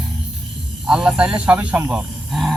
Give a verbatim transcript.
আল্লাহ চাইলে সবই সম্ভব।